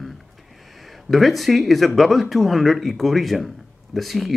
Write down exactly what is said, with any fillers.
The Red Sea is a global two hundred ecoregion. The sea